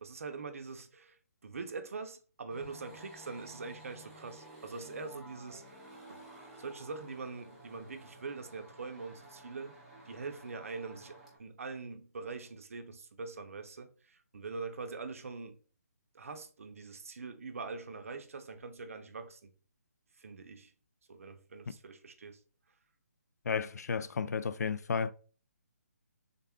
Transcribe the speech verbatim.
Das ist halt immer dieses, du willst etwas, aber wenn du es dann kriegst, dann ist es eigentlich gar nicht so krass. Also das ist eher so dieses, solche Sachen, die man, die man wirklich will, das sind ja Träume und so Ziele, die helfen ja einem, sich in allen Bereichen des Lebens zu bessern, weißt du? Und wenn du dann quasi alles schon hast und dieses Ziel überall schon erreicht hast, dann kannst du ja gar nicht wachsen, finde ich. So, wenn du, wenn du das vielleicht verstehst. Ja, ich verstehe das komplett auf jeden Fall.